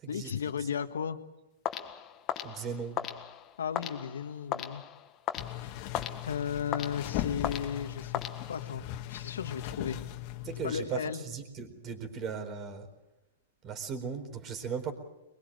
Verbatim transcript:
X il est relié à quoi? Xenon. Ah oui, il est Xenon. Euh, c'est... Attends, c'est sûr je vais trouver. Tu sais que j'ai pas fait de physique de- de- depuis la, la, la seconde, donc je sais même pas